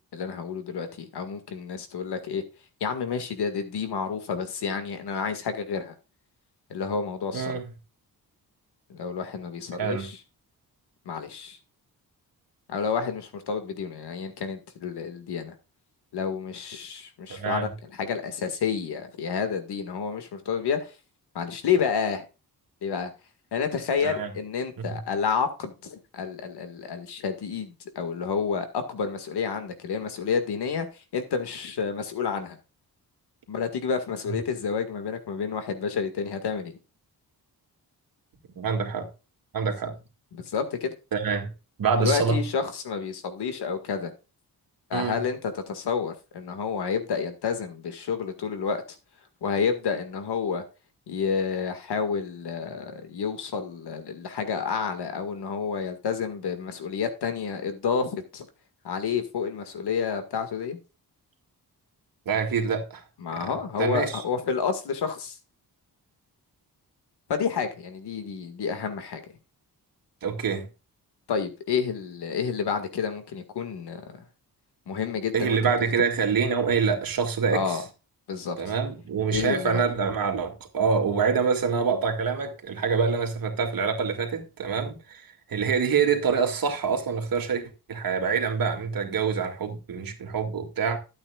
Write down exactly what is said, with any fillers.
اللي انا هقوله دلوقتي، او ممكن الناس تقول لك ايه، يا عم ماشي، دي, دي, دي معروفة، بس يعني انا عايز حاجة غيرها، اللي هو موضوع الصلاة. امم. لو الواحد ما يعني. بيصليش، معلش. او لو واحد مش مرتبط بدينه، يعني ايا كانت ال- الديانة، لو مش مش فعلا تمام. الحاجة الأساسية في هذا الدين هو مش مرتبط بيها، معلش. ليه بقى؟ ليه بقى؟ يعني تخيل تمام. ان انت العقد ال ال ال الشديد، او اللي هو اكبر مسؤولية عندك، اللي هي المسؤولية الدينية، انت مش مسؤول عنها. امال هتيجي بقى في مسؤولية الزواج ما بينك وما بين واحد بشري تاني، هتعمل ايه؟ عندك حق. عندك بز- حق. بالظبط كده. تمام. بعد دلوقتي الصلاة. شخص ما بيصليش او كذا، هل امم. انت تتصور ان هو هيبدأ يلتزم بالشغل طول الوقت، وهيبدأ ان هو يحاول آه، يوصل لحاجة اعلى، او ان هو يلتزم بمسؤوليات تانية اتضافت عليه فوق المسؤولية بتاعته دي؟ لا أكيد لا. ما هو يعني ده هو هو ماشي. في الاصل شخص. فدي حاجة، يعني دي دي دي اهم حاجة يعني. أوكي. طيب ايه ال- ايه اللي بعد كده ممكن يكون آه، مهم إيه جدا اللي وانت بعد كده بتكتب؟ يخليني أقول إيه؟ لا الشخص ده إكس. اه، بالظبط. تمام، ومش ايه اللي هينفع بعد نبدأ كده؟ مع علاقة. اه وبعيدا مثلا انا بقطع كلامك، الحاجة بقى اللي انا استفدتها في العلاقة اللي فاتت، تمام، اللي هي دي هي دي الطريقة الصح اصلا لاختيار شريك الحياة، بعيدا بقى عن انت تتجوز عن حب مش من حب وبتاع.